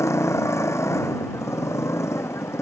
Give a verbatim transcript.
(no speech)